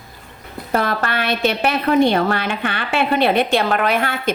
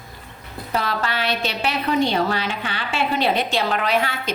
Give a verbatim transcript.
ต่อไปเตรียมแป้งข้าวเหนียวมานะคะแป้งข้าวเหนียวเนี่ยเตรียมมาหนึ่งร้อยห้าสิบ